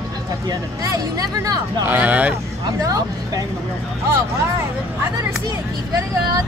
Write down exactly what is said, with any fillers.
at the end of it. Hey, you never know. No, all right. I'm, I'm banging the wheel. Oh, all right. Well, I better see it, Keith. You better go out